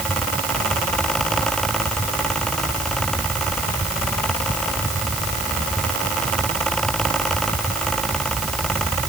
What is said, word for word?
(no speech)